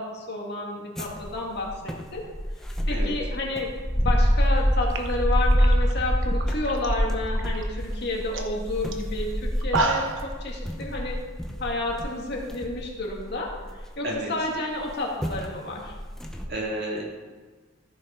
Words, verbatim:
olan bir tatlıdan bahsettin. Peki evet. Hani başka tatlıları var mı? Mesela kurutuyorlar mı? Hani Türkiye'de olduğu gibi. Türkiye'de çok çeşitli hani hayatımıza girmiş durumda. Yoksa evet. Sadece hani o tatlıları mı var? Ee,